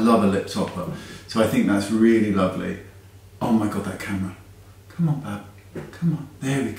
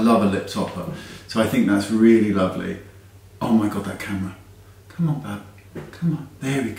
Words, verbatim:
I love a lip topper, so I think that's really lovely. Oh my God, that camera. Come on, Bab. Come on. There we go.